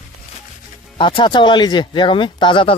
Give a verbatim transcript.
अच्छा अच्छा वाला लीजिए रिया कमी, ताज़ा ताज़ा